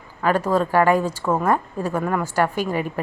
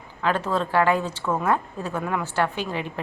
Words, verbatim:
அடுத்து ஒரு கடாய் வச்சுக்கோங்க. இதுக்கு வந்து நம்ம ஸ்டஃபிங் ரெடி பண்ணி